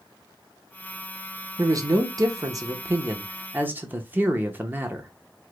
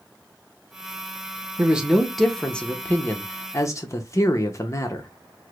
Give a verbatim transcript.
There was no difference of opinion as to the theory of the matter.